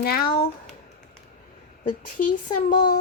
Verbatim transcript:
Now the T symbol